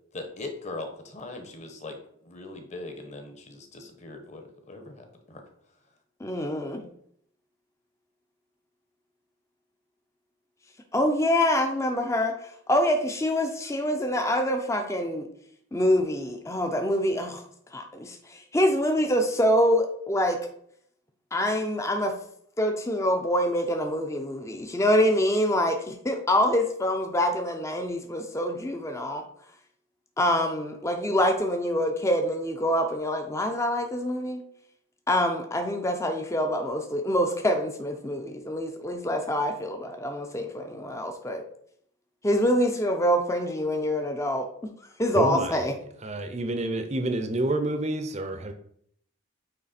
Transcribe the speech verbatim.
the it girl at the time. She was like really big, and then she just disappeared. What, whatever happened to her? Mm. Oh yeah, I remember her. Oh yeah, because she was she was in the other fucking movie. Oh, that movie. Oh God, his movies are so like I'm I'm a thirteen year old boy making a movie movies. You know what I mean? Like all his films back in the nineties were so juvenile. Um, like you liked them when you were a kid, and then you grow up and you're like, why did I like this movie? Um, I think that's how you feel about mostly most Kevin Smith movies. At least, at least that's how I feel about it. I won't say it for anyone else, but his movies feel real cringy when you're an adult. Is all I'll say. Uh, even if it, even his newer movies, or have